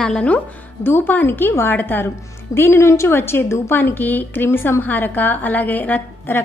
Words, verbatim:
లను ధూపానికి వాడతారు. దీని నుంచి వచ్చే ధూపానికి క్రిమి సంహారక అలాగే